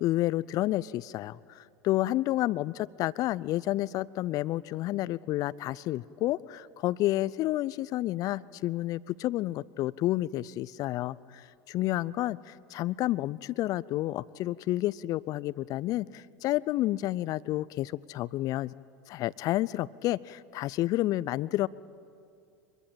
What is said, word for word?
의외로 드러낼 수 있어요. 또 한동안 멈췄다가 예전에 썼던 메모 중 하나를 골라 다시 읽고 거기에 새로운 시선이나 질문을 붙여보는 것도 도움이 될 수 있어요. 중요한 건 잠깐 멈추더라도 억지로 길게 쓰려고 하기보다는 짧은 문장이라도 계속 적으면 자, 자연스럽게 다시 흐름을 만들어